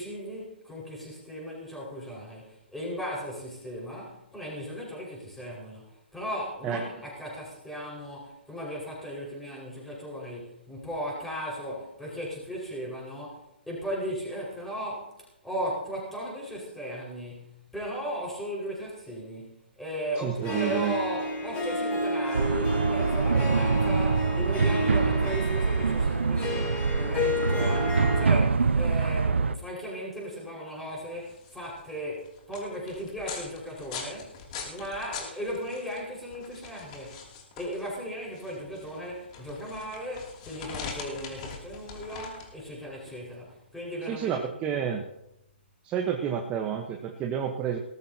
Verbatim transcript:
decidi con che sistema di gioco usare e in base al sistema prendi i giocatori che ti servono. Però non eh. accatastiamo, come abbiamo fatto negli ultimi anni, giocatori un po' a caso perché ci piacevano e poi dici, eh però ho quattordici esterni, però ho solo due terzini, eh, oppure ho otto centrali, e però mi manca il mediano davanti alla difesa, cioè eh, francamente mi sembravano rose fatte proprio perché ti piace il giocatore, ma e lo prendi anche se non ti serve e, e va a finire che poi il giocatore gioca male, ti dicono che non è tutto nulla, eccetera eccetera. Quindi veramente... sì, sì, no, perché sai perché Matteo? Anche perché abbiamo preso